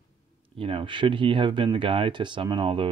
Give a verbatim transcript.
you know, should he have been the guy to summon all those